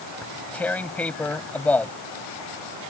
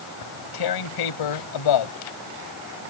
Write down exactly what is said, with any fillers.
Tearing paper above.